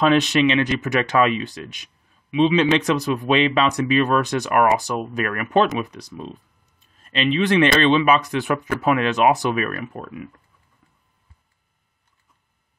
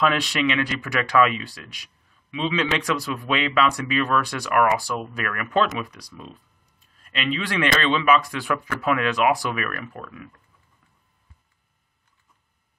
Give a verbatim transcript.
punishing energy projectile usage. Movement mix-ups with wave bounce and B-reverses are also very important with this move. And using the area wind box to disrupt your opponent is also very important.